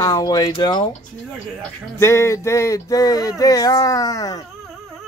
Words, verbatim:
啊，我一张，D D D D D 二。